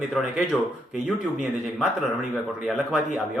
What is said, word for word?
મિત્રોને કહેજો કે યુટ્યુબની અંદર જઈને માત્ર રમણીભાઈ કોટડિયા લખવાથી આવી